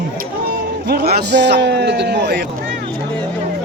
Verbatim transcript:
Asak, mo eh.